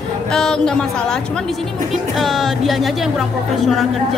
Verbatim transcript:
uh, nggak masalah. Cuman di sini mungkin uh, dianya aja yang kurang profesional kerja.